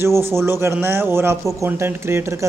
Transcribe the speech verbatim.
जो वो फॉलो करना है और आपको कंटेंट क्रिएटर का